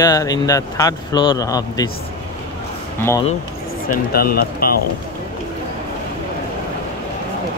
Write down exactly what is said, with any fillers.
We are in the third floor of this mall, Central Lucknow.